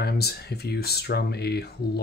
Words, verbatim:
If you strum a